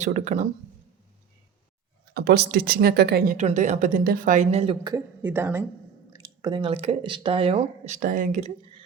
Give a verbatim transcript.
കൊടുക്കണം. അപ്പോൾ സ്റ്റിച്ചിങ് ഒക്കെ കഴിഞ്ഞിട്ടുണ്ട്. അപ്പോൾ ഇതിൻ്റെ ഫൈനൽ ലുക്ക് ഇതാണ്. അപ്പോൾ നിങ്ങൾക്ക് ഇഷ്ടമായോ? ഇഷ്ടമായെങ്കിൽ